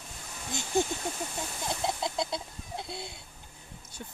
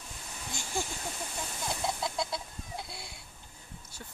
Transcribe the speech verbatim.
شوف